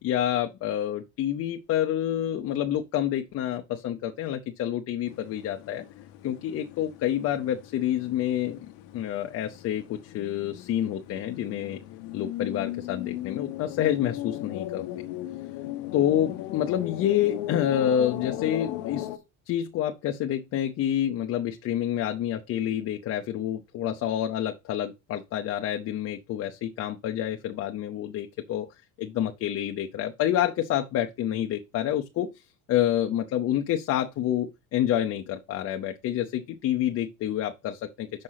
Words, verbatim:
या अ, टीवी पर मतलब लोग कम देखना पसंद करते हैं, हालाँकि चलो टीवी पर भी जाता है। क्योंकि एक तो कई बार वेब सीरीज़ में अ, ऐसे कुछ सीन होते हैं जिन्हें लोग परिवार के साथ देखने में उतना सहज महसूस नहीं करते। तो मतलब ये अ, जैसे इस चीज़ को आप कैसे देखते हैं कि मतलब स्ट्रीमिंग में आदमी अकेले ही देख रहा है, फिर वो थोड़ा-सा और अलग-थलग पड़ता जा रहा है, दिन में एक तो वैसे ही काम पर जाए, फिर बाद में वो देखे तो एकदम अकेले ही देख रहा है। परिवार के साथ बैठ के नहीं देख पा रहा है उसको अ, मतलब उनके साथ वो एन्जॉय नहीं कर पा रहा है बैठ के, जैसे कि टीवी देखते हुए आप कर सकते हैं कि